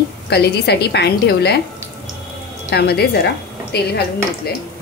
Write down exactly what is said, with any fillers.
कलेजीसाठी pan ठेवलाय, त्यामध्ये जरा तेल घालून घेतलंय.